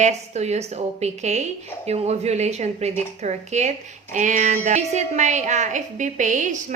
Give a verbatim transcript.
Yes to use O P K, yung Ovulation Predictor Kit. And uh, visit my uh, F B page.